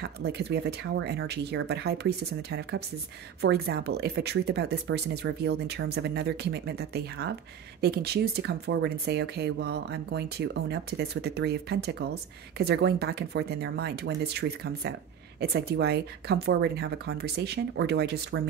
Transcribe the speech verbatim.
like, because we have a Tower energy here, but High Priestess and the Ten of Cups is, for example, if a truth about this person is revealed in terms of another commitment that they have, they can choose to come forward and say, okay, well, I'm going to own up to this with the Three of Pentacles, because they're going back and forth in their mind when this truth comes out. It's like, do I come forward and have a conversation, or do I just remain